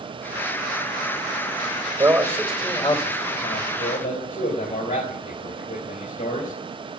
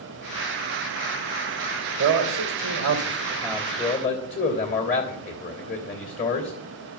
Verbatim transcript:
There are sixteen houses in the town square, but two of them are wrapping paper in a good many stores.